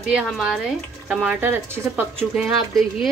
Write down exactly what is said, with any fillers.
ये हमारे टमाटर अच्छे से पक चुके हैं, आप देखिए।